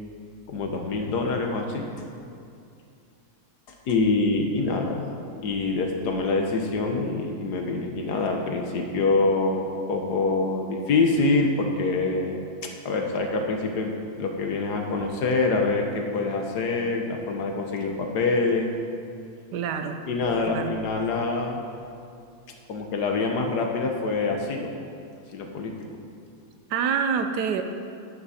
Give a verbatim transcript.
como dos mil dólares o así. Y, y nada, y des, tomé la decisión y, y me vine. Y nada, al principio un poco difícil porque, a ver, sabes que al principio lo que vienes a conocer, a ver qué puedes hacer, la forma de conseguir los papeles. Claro, Y nada, al claro. final la, como que la vía más rápida fue asilo, asilo político. Ah, ok.